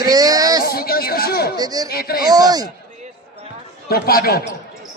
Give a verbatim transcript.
Três. E três. Oi. Topado.